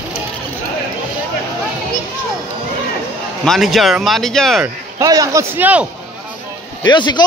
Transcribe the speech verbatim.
Manager, manager. Hoy, ang coach nyo. Iyo si coach.